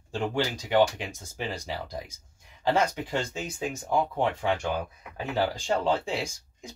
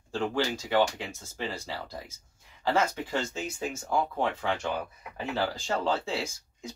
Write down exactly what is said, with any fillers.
that are willing to go up against the spinners nowadays. And that's because these things are quite fragile. And, you know, a shell like this is